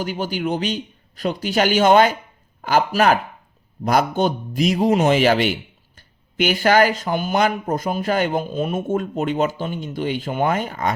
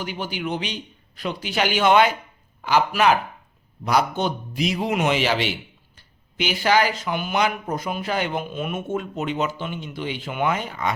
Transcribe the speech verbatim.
অধিপতি রবি শক্তিশালী হওয়ায় আপনার ভাগ্য দ্বিগুণ হয়ে যাবে। পেশায় সম্মান, প্রশংসা এবং অনুকূল পরিবর্তন কিন্তু এই সময়